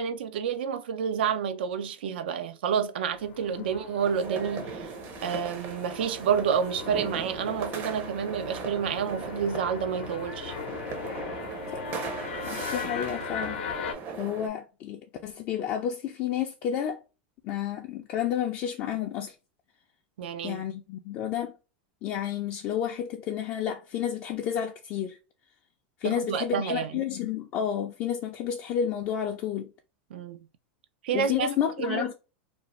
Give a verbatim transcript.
اللي أنتِ بتقوليها دي المفروض الزعل ما يطوّلش فيها بقى، يعني خلاص أنا عاتبت اللي قدّامي وهو اللي قدّامي آمم ما فيش برضه أو مش فارق معاه، أنا المفروض أنا كمان ما يبقاش فارق معايا والمفروض الزعل ده ما يطوّلش. دي حقيقة فعلًا. فهو ي بس بيبقى بُصّي في ناس كده ما الكلام ده ما بيمشيش معاهم أصلًا. يعني إيه؟ يعني الموضوع ده يعني مش اللي هو حتّة إن إحنا لأ، في ناس بتحب تزعل كتير، في ناس تاخد بتحب إن وقتها هي ما يعني. تحلّش الم آه، في ناس ما بتحبش تحل الموضوع على طول، إمم. في ناس وفي بقى ناس ما بتقول لِك بتعرفش.